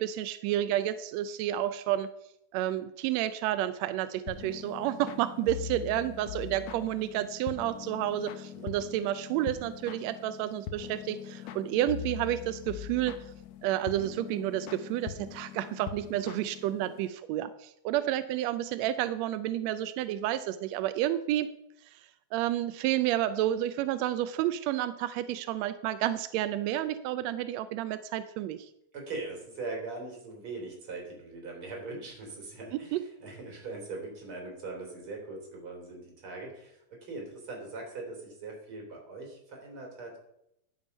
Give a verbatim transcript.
bisschen schwieriger. Jetzt ist sie auch schon, ähm, Teenager, dann verändert sich natürlich so auch noch mal 'n bisschen irgendwas so in der Kommunikation auch zu Hause. Und das Thema Schule ist natürlich etwas, was uns beschäftigt. Und irgendwie habe ich das Gefühl, äh, also es ist wirklich nur das Gefühl, dass der Tag einfach nicht mehr so viel Stunden hat wie früher. Oder vielleicht bin ich auch ein bisschen älter geworden und bin nicht mehr so schnell, ich weiß es nicht. Aber irgendwie ähm, fehlen mir aber so so ich würde mal sagen, so fünf Stunden am Tag hätte ich schon manchmal ganz gerne mehr und ich glaube, dann hätte ich auch wieder mehr Zeit für mich. Okay, das ist ja gar nicht so wenig Zeit, die du dir da mehr wünschst. Das ist ja du scheinst ja wirklich 'n Eindruck zu haben, dass sie sehr kurz geworden sind, die Tage. Okay, interessant. Du sagst halt, dass sich sehr viel bei euch verändert hat.